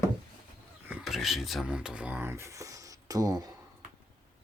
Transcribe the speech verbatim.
Prysznic zamontowałem tu.